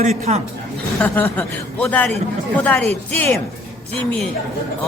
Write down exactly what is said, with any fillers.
꼬다리탕. 꼬다리 꼬다리 찜 찜이 어.